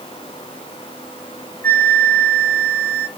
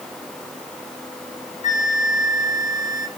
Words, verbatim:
(no speech)